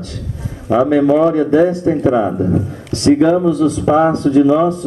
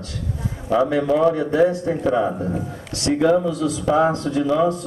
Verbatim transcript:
a memória desta entrada. Sigamos os passos de nossos